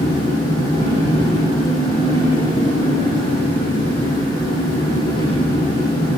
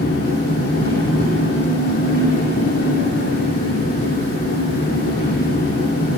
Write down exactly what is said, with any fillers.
(no speech)